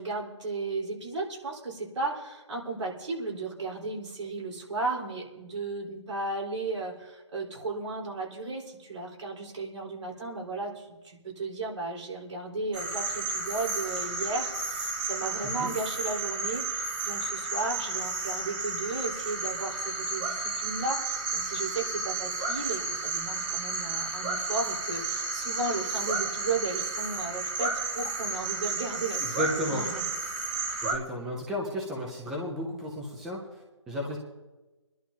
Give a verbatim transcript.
Regarde tes épisodes, je pense que c'est pas incompatible de regarder une série le soir, mais de ne pas aller, heu heu, trop loin dans la durée. Si tu la regardes jusqu'à une heure du matin, bah, voilà, tu tu peux te dire: «Bah, j'ai regardé, heu, quatre épisodes, heu, hier, ça m'a vraiment Mmh. gâché la journée, donc ce soir, je vais en regarder que deux, essayer d'avoir cette autodiscipline-là, même si je sais que c'est pas facile et que ça demande quand même, heu, un effort et que souvent les fins des épisodes, elles sont, heu, faites pour qu'on ait envie de regarder la suite. Exactement, exactement. Mais en tout cas en tout cas, je te remercie vraiment beaucoup pour ton soutien. J'apprécie